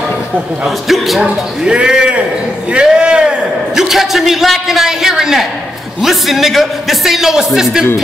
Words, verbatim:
You, yeah, yeah. You catching me lacking? I ain't hearing that. Listen, nigga, this ain't no assistant.